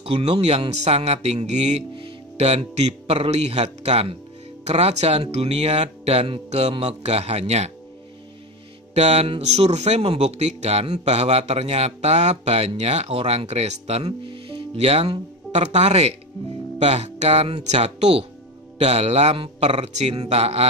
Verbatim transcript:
gunung yang sangat tinggi dan diperlihatkan kerajaan dunia dan kemegahannya. Dan survei membuktikan bahwa ternyata banyak orang Kristen yang tertarik, bahkan jatuh dalam percintaan